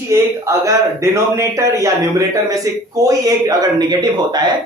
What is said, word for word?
एक अगर डिनोमिनेटर या न्यूमरेटर में से कोई एक अगर नेगेटिव होता है